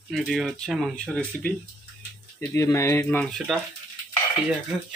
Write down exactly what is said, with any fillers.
এদিকে হচ্ছে মাংস রেসিপি, এদিকে ম্যারিনেট মাংসটা এই জায়গায়